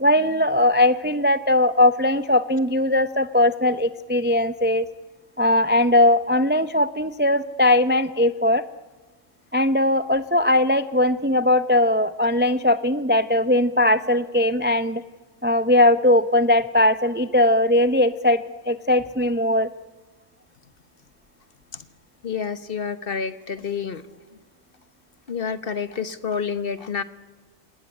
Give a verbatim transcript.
While uh, I feel that uh, offline shopping gives us the personal experiences, uh, and uh, online shopping saves time and effort. And uh, also, I like one thing about uh, online shopping that uh, when parcel came and uh, we have to open that parcel, it uh, really excite, excites me more. Yes, you are correct. The you are correct. Scrolling it now.